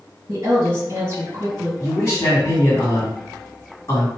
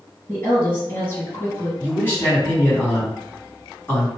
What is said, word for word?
The eldest answered quickly. You wish an opinion on... on